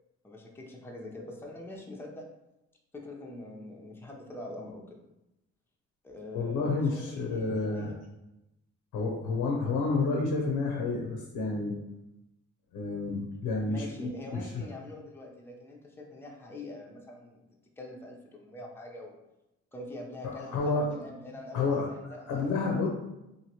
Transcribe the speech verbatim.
ما بشككش في حاجه زي كده، بس انا مش مصدق فكره ان ان إن في حد طلع على القمر وكده. والله آه، مش شايف ايه آه، يعني؟ هو هو انا هو انا من رايي شايف ان هي حقيقه، بس يعني آم، يعني مش ماشي، هي مش ممكن يعملوها دلوقتي، لكن انت شايف ان هي حقيقه؟ مثلا بتتكلم في ألف وثمانمائة وحاجه، وكان في قبلها كذا هو كذا وكان قبلنا اول هو انسان، ده قبلها بص، هل